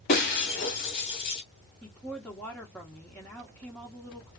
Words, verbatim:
He poured the water from me, and out came all the little